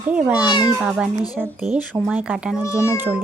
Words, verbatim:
এবার আমি বাবানের সাথে সময় কাটানোর জন্য চলে